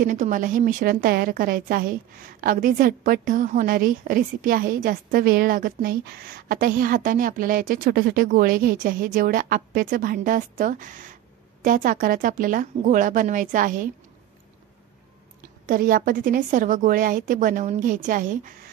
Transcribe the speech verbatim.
तिने तुम्हाला हे मिश्रण तयार करायचं आहे। अगदी झटपट होणारी रेसिपी आहे, जास्त वेळ लागत नाही। आता हे हाताने आपल्याला याचे छोटे छोटे गोळे घ्यायचे आहे। जेवढं आप्याचं भांडं असतं त्याच आकाराचा आपल्याला गोळा बनवायचा आहे। तर या पद्धतीने सर्व गोळे आहेत ते बनवून घ्यायचे आहे।